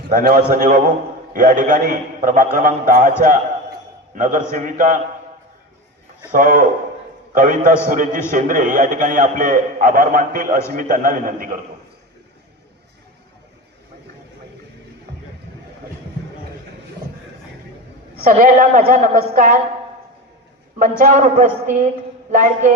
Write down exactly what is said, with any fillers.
धन्यवाद संजय बाबू. या ठिकाणी प्रभाग क्रमांक दहाच्या नगरसेविका सौ कविता सुरेशजी शेंद्रे या ठिकाणी आपले आभार मानतील अशी मी त्यांना विनंती करतो. सगळ्यांना माझा नमस्कार. मंचावर उपस्थित लाडके